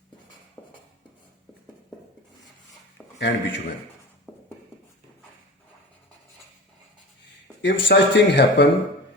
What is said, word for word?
and bitumen. If such thing happen,